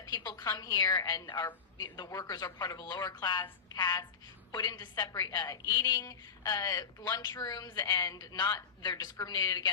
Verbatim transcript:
People come here and are the workers are part of a lower class caste, put into separate uh, eating uh, lunchrooms, and not they're discriminated against.